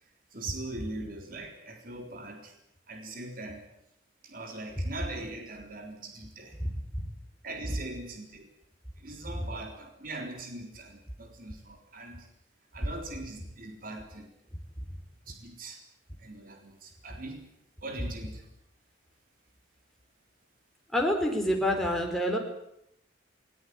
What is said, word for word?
So so relieved. It was like I felt bad at the same time. I was like, now that you had done it to do that, I didn't say anything there. It's not bad, but me, I'm eating it and nothing is wrong. And I don't think it's a bad thing to eat any other meat. Abi, what do you think? I don't think it's a bad idea. There are a lot